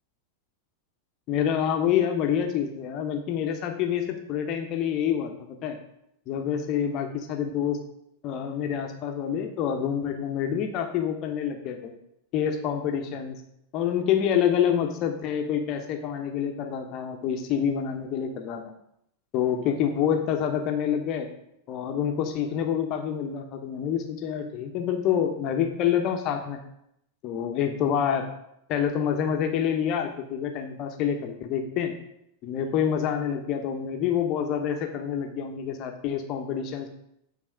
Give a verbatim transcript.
मेरा हाँ वही है, बढ़िया चीज है यार। बल्कि मेरे साथ भी वैसे थोड़े टाइम पहले यही हुआ था पता है। जब वैसे बाकी सारे दोस्त अ, मेरे आसपास वाले और रूममेट रूममेट भी काफी वो करने लग गए थे, केस कॉम्पिटिशन्स। और उनके भी अलग अलग मकसद थे, कोई पैसे कमाने के लिए कर रहा था, कोई सीवी बनाने के लिए कर रहा था। तो क्योंकि वो इतना ज्यादा करने लग गए और उनको सीखने को भी काफी मिल रहा था, तो मैंने भी सोचा यार ठीक है फिर तो मैं भी कर लेता हूँ साथ में। तो एक दो बार पहले तो मजे मजे के लिए लिया कि ठीक है टाइम पास के लिए करके देखते हैं। मेरे को भी मजा आने लग गया तो मैं भी वो बहुत ज्यादा ऐसे करने लग गया उन्हीं के साथ केस कॉम्पिटिशन्स।